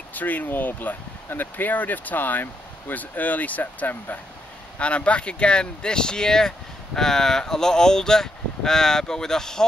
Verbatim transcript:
nectarine warbler, and the period of time was early September. And I'm back again this year, uh, a lot older, uh, but with a whole